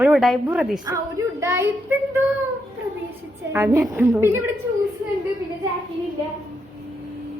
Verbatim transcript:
ഒരു ഉടായ്പ പ്രതീക്ഷിച്ചു. ഒരു ഉടായ്പ എന്തോ പ്രതീക്ഷിച്ചു. പിന്നെ ഇവിടെ ജ്യൂസ് ഉണ്ട്, പിന്നെ ജാക്കിനില്ല.